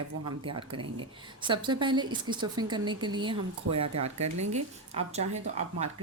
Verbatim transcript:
वो हम तैयार करेंगे। सबसे पहले इसकी स्टफिंग करने के लिए हम खोया तैयार कर लेंगे। आप चाहें तो आप मार्केट